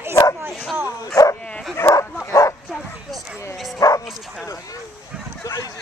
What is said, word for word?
It's quite hard. Yeah. Not like just, yeah.